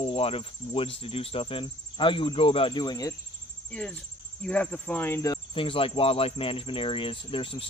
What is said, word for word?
whole lot of woods to do stuff in. How you would go about doing it is you have to find uh, things like wildlife management areas. There's some